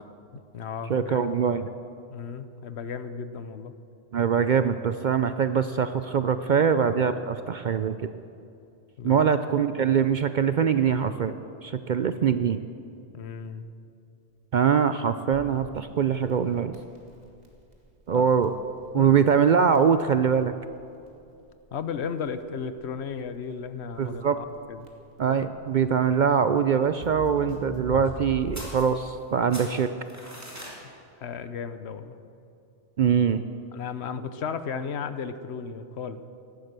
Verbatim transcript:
اه. شركة اونلاين. امم هيبقى جامد جدا والله. هيبقى جامد، بس انا محتاج بس اخد خبرة كفاية بعديها أبقى افتح حاجة زي كده. ما ولا هتكون مكلف، مش هتكلفاني جنيه حرفيا، مش هتكلفني جنيه. امم انا حرفيا هفتح كل حاجة اونلاين. هو وبيتعمل لها عقود، خلي بالك. اه، بالامضه الإلكت- الالكترونيه دي اللي احنا بالظبط. عملناها كده. اي بيتعمل لها عقود يا باشا، وانت دلوقتي خلاص بقى عندك شركة. آه جامد ده والله. امم انا ما ما كنتش اعرف يعني ايه عقد الكتروني خالص.